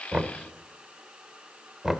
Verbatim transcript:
(no speech)